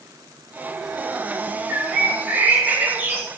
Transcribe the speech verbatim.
(no speech)